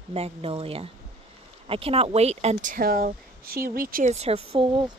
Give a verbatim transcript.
magnolia. I cannot wait until she reaches her full